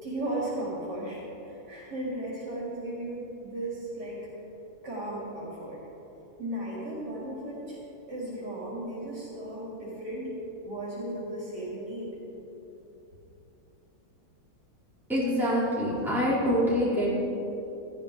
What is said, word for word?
Tea was comfort, and restaurants give you this like calm comfort. Neither one of which is wrong, they just serve different versions of the same need. Exactly. I totally get